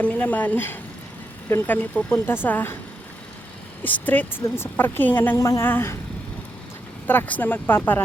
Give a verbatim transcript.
Kami naman, doon kami pupunta sa streets, doon sa parkingan ng mga trucks na magpapara.